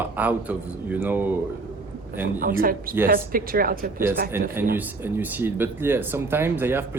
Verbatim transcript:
out of, you know, and outside you, yes, picture out of perspective. Yes, and, and, yeah. you, and you see it. But yeah, sometimes I have